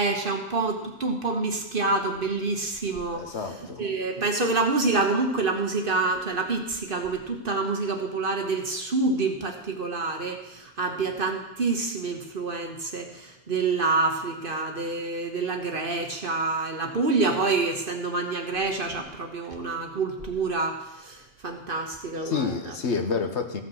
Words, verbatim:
c'è un po' tutto un po' mischiato, bellissimo. Esatto. Eh, penso che la musica, comunque la musica, cioè la pizzica, come tutta la musica popolare del sud in particolare, abbia tantissime influenze dell'Africa, de, della Grecia. La Puglia poi, essendo Magna Grecia, c'ha proprio una cultura fantastica. Sì, guarda. Sì, è vero, infatti